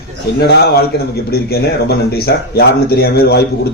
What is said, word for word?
என்னடா வாழ்க்கை நமக்கு எப்படி இருக்கேன்னு ரொம்ப நன்றி சார். யாருன்னு தெரியாம வாய்ப்பு கொடுத்து